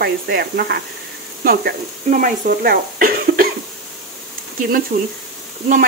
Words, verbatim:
ไปแสบเนาะค่ะนอกจากหน่อไม้สดแล้ว กินมันฉุนหน่อไม้